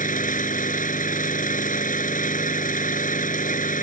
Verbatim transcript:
(no speech)